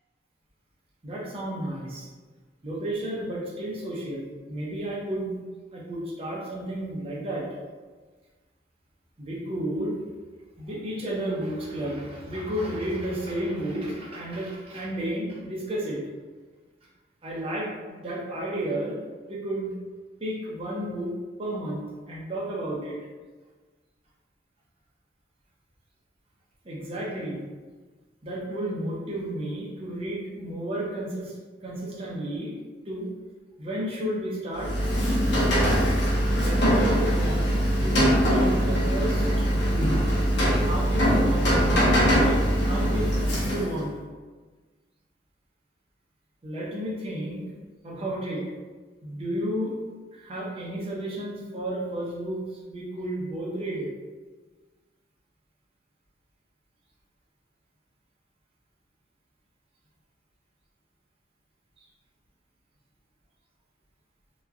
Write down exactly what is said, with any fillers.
That sounds nice. Low pressure but still social. Maybe I could I could start something like that. We could be each other books club. We could read the same books and and then discuss it. I like that idea. We could pick one book per month and talk about it. Exactly. That would motivate me to read more consist- consistently. To when should we start? We can start the first week. Now if you want. Now if you want. Let me think about it. Do you have any suggestions for first books we could both read?